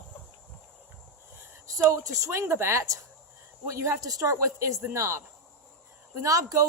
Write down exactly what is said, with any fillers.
So to swing the bat, what you have to start with is the knob. The knob goes